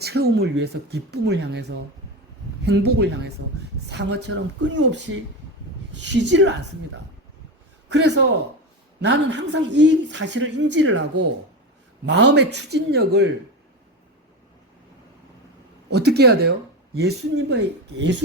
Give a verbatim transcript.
채움을 위해서, 기쁨을 향해서, 행복을 향해서 상어처럼 끊임없이 쉬지를 않습니다. 그래서 나는 항상 이 사실을 인지를 하고 마음의 추진력을 어떻게 해야 돼요? 예수님의, 예수